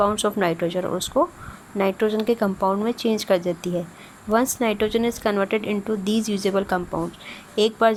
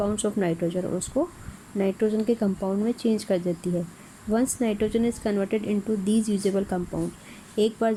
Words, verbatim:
Compounds of nitrogen, उसको nitrogen के compound में चेंज कर देती है। Once nitrogen is converted into these usable compound, एक बार